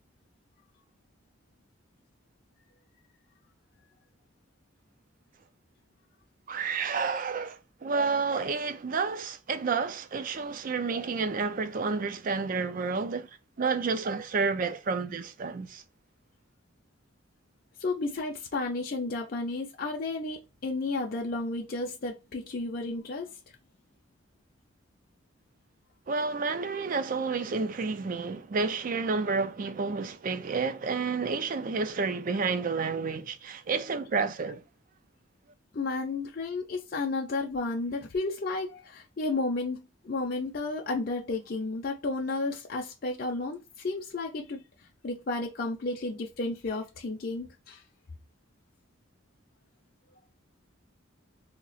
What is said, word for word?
Well, it does. It does. It shows you're making an effort to understand their world, not just observe it from distance. So, besides Spanish and Japanese, are there any, any other languages that pique your interest? Well, Mandarin has always intrigued me. The sheer number of people who speak it and ancient history behind the language. It's impressive. Mandarin is another one that feels like a moment, momental undertaking. The tonal aspect alone seems like it would require a completely different way of thinking.